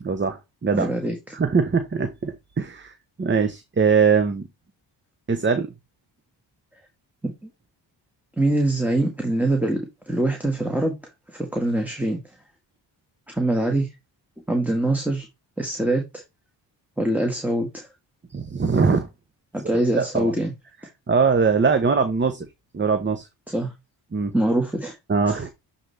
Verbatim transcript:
هو صح جدع. عيب عليك. ماشي آم، اسأل. مين الزعيم اللي نادى بال- بالوحدة في العرب في القرن العشرين؟ محمد علي، عبد الناصر، السادات، ولا آل سعود؟ عبد العزيز آل لا سعود طبعا. يعني. اه لا لا، جمال عبد الناصر، جمال عبد الناصر. صح. مم. معروف. اه